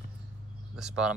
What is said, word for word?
this bottom